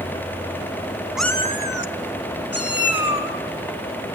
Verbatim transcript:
(no speech)